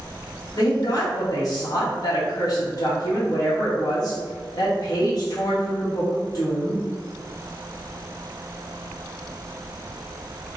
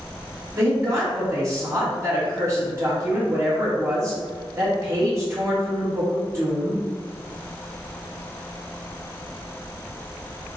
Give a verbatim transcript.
They had got what they sought, that accursed document, whatever it was, that page torn from the Book of Doom.